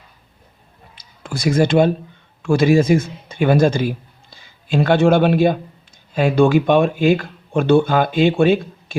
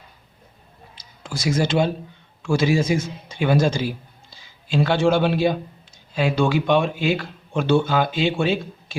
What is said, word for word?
to six ज़ा twelve, to three ज़ा six, three one ज़ा थ्री, इनका जोड़ा बन गया, यानी दो की पावर एक और दो, हाँ एक और एक